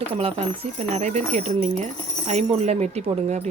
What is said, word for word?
Kamala fancy. இப்போ நிறைய பேர் கேட்டிருந்தீங்க ஐம்பொன்னில் மெட்டி போடுங்க அப்படி